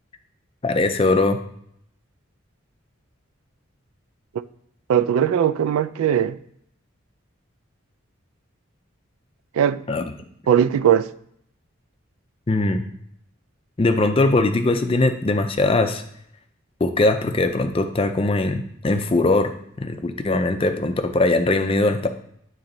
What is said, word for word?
Parece, bro. Pero tú crees que lo busquen más que, que el Ah, político ese. mm. De pronto el político ese tiene demasiadas búsquedas porque de pronto está como en, en furor últimamente, de pronto por allá en Reino Unido está